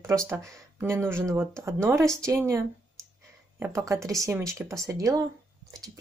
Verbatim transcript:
Просто мне нужен вот одно растение. Я пока три семечки посадила в теплицу.